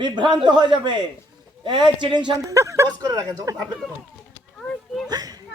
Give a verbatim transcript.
বিভ্রান্ত হয়ে যাবে। এই চিটিং শান্ত পজ করে রাখেন যখন ভাববেন তখন।